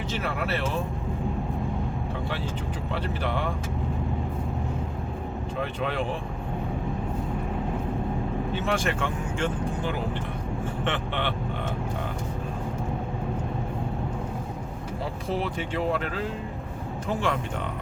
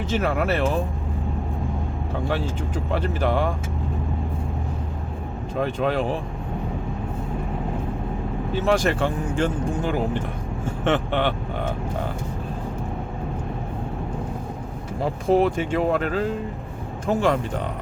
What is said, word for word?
지는 안 하네요. 간간히 쭉쭉 빠집니다. 좋아요 좋아요. 이 맛에 강변북로로 옵니다. 마포대교 아래를 통과합니다.